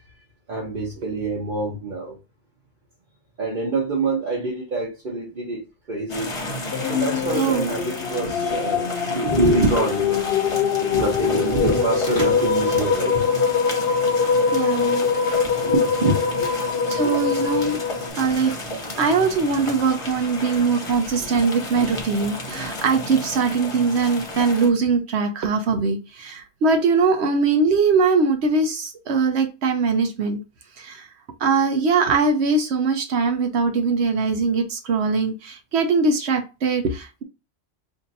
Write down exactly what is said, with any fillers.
I'm basically a monk now. And end of the month, I did it actually did it crazy, and that's how the habit was uh, completely gone. Nothing is faster, nothing is like Yeah. So, you know, uh, like, I also want to work on being more consistent with my routine. I keep starting things and then losing track half away. But, you know, uh, mainly my motive is uh, like time management. Uh, yeah, I waste so much time without even realizing it, scrolling, getting distracted,